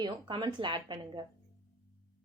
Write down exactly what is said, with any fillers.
கமெண்ட்ஸ்ல ஆட் பண்ணுங்க.